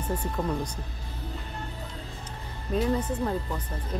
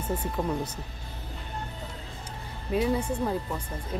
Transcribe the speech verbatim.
Es así como luce. Miren esas mariposas.